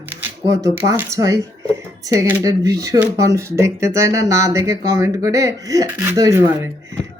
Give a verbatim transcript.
কত পাঁচ ছয় সেকেন্ডের ভিডিও মানুষ দেখতে চায় না, না দেখে কমেন্ট করে দৌড় মারে।